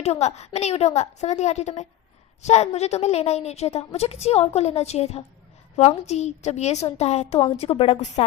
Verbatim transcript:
उठूंगा, मैं नहीं उठूंगा, समझ नहीं आती तुम्हें? शायद मुझे तुम्हें लेना ही नहीं चाहिए था, मुझे किसी और को लेना चाहिए था। वांग जी जब ये सुनता है तो वांग जी को बड़ा गुस्सा